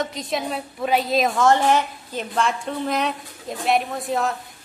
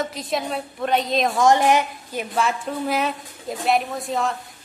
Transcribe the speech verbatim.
kitchen में पूरा ये हॉल है, ये बाथरूम है, ये प्यारी मोसी हॉल